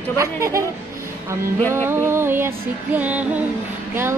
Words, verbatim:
Coba nyanyi dulu. Ambo ya sika.